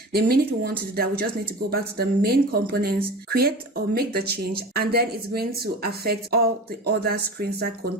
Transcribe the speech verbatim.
The minute we want to do that, we just need to go back to the main components, create or make the change, and then it's going to affect all the other screens that contain